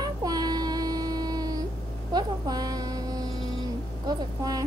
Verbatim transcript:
quack quack quack quack quack quack quack.